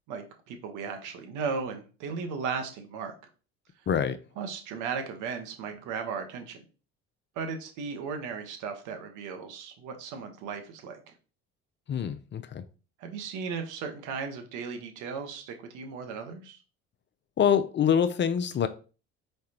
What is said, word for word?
like people we actually know, and they leave a lasting mark. Right. Plus, dramatic events might grab our attention, but it's the ordinary stuff that reveals what someone's life is like. Hmm. Okay. Have you seen if certain kinds of daily details stick with you more than others? Well, little things like